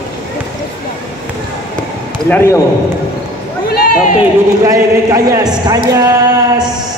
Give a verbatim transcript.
Hilario. Oke, dibingkai Kayas, Kayas.